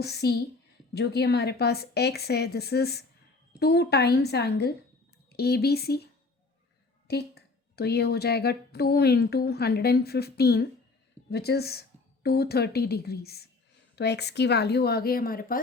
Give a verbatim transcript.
सी जो कि हमारे पास x है, this is two times angle A B C. ठीक, तो ये हो जाएगा two into hundred and fifteen which is to thirty degrees. तो x की वैल्यू आ गई हमारे पास